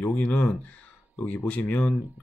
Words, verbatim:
여기는 여기 보시면